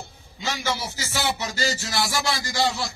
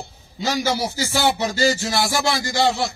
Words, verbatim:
من د مفتي صاحب پر دې جنازه باندې دا غږ